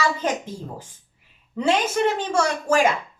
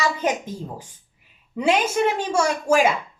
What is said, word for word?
adjetivos. Nesere mi boecuera.